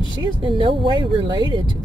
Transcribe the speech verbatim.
She is in no way related to